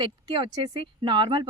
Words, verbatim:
పెట్కి వచ్చేసి నార్మల్